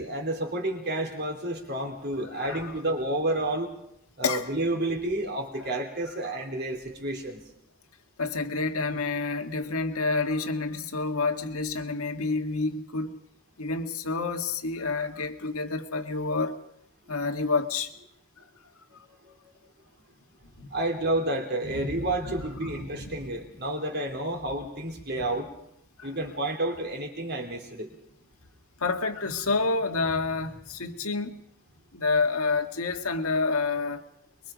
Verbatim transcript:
And the supporting cast was uh, strong too, adding to the overall uh, believability of the characters and their situations. That's a great um, uh, different uh, edition. Let's so watch list and maybe we could even so see uh, get together for your uh, rewatch. I'd love that. A rewatch would be interesting. Now that I know how things play out, you can point out anything I missed. Perfect. So the switching, the uh, chase and the uh,